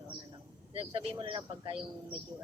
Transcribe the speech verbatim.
ano lang. Sabihin mo na lang pagka yung medyo